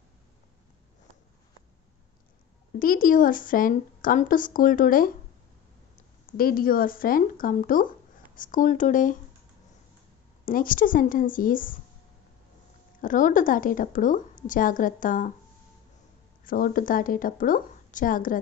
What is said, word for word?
Did your friend come to school today? Did your friend come to school today? Next sentence is road దాటేటప్పుడు జాగ్రత్త. Road దాటేటప్పుడు జాగ్రత్త.